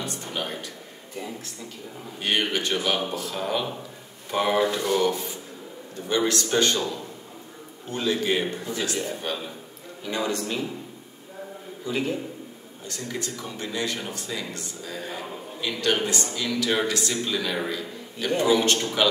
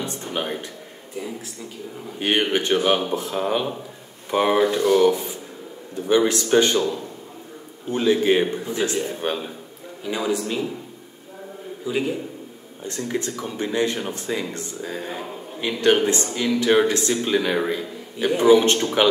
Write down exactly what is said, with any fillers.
tonight. Thanks, thank you very much. Here at Gerard Bachar, part of the very special Hulegeb Festival. You know what it means? Hulegeb? I think it's a combination of things, uh, interdis interdisciplinary yeah. approach to culture.